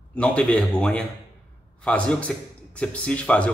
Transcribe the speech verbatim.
não ter vergonha, fazer o que você, que você precisa fazer,